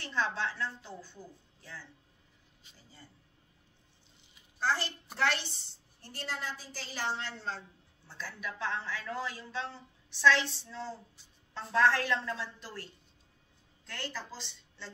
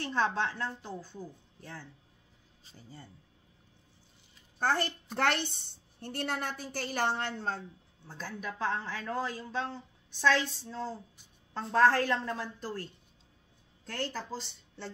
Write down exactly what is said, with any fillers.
Yung haba ng tofu. Yan. Ganyan. Kahit, guys, hindi na natin kailangan mag maganda pa ang ano, yung bang size, no. Pangbahay lang naman to eh. Okay, tapos, lagyan